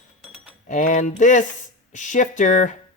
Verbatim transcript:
And this shifter